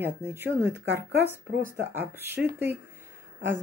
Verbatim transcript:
Понятно, что, но это каркас просто обшитый